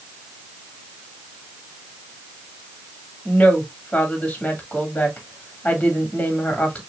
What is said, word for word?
No, Father De Smet called back. I didn't name her after